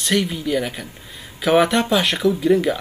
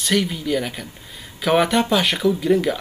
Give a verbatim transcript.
سيفي لينا كان كواتا باشا كود جرينجا